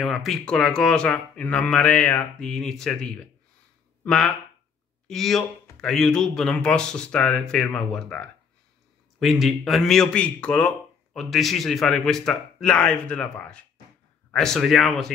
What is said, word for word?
è una piccola cosa in una marea di iniziative, ma io da YouTube non posso stare fermo a guardare. Quindi nel mio piccolo ho deciso di fare questa live della pace. Adesso vediamo se